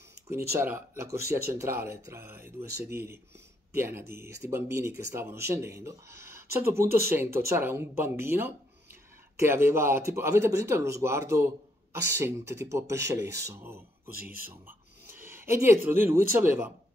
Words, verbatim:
Quindi c'era la corsia centrale tra i due sedili piena di questi bambini che stavano scendendo. A un certo punto sento, c'era un bambino che aveva, tipo, avete presente lo sguardo assente, tipo pesce lesso, o così insomma. E dietro di lui c'aveva